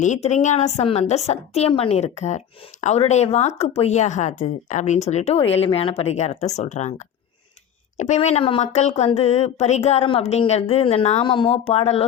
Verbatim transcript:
திருஞான சம்பந்தர் சத்தியம் பண்ணியிருக்கார், அவருடைய வாக்கு பொய்யாகாது அப்படின்னு சொல்லிட்டு ஒரு எளிமையான பரிகாரத்தை சொல்கிறாங்க. எப்பயுமே நம்ம மக்களுக்கு வந்து பரிகாரம் அப்படிங்கிறது இந்த நாமமோ பாடலோ